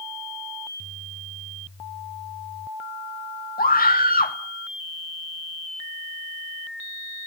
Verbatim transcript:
(no speech)